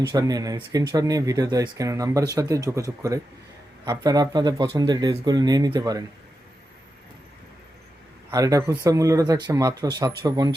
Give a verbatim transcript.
Screenshot নিয়ে নেন। Screenshot নিয়ে ভিডিও দেওয়া স্ক্যানের নাম্বারের সাথে যোগাযোগ করে আপনারা আপনাদের পছন্দের ড্রেসগুলো নিয়ে নিতে পারেন। আর এটা খুচরা মূল্যটা থাকছে মাত্র সাতশো পঞ্চাশ